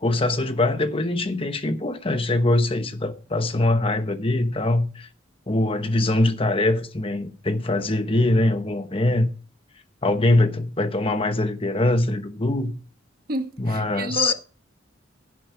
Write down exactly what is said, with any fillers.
Forçação de barra, depois a gente entende que é importante, né? Igual isso aí, você tá passando uma raiva ali e tal, ou a divisão de tarefas também tem que fazer ali, né, em algum momento. Alguém vai, to- vai tomar mais a liderança ali do grupo, Eu, mas